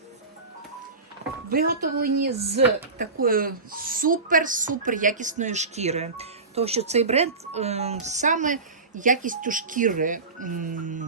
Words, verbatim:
Виготовлені з такої супер-супер якісної шкіри. Тому що цей бренд е, саме якістю шкіри